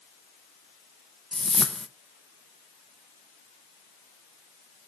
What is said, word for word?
(no speech)